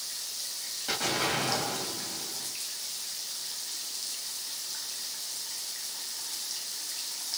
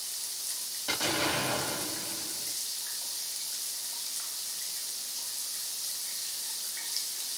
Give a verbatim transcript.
(no speech)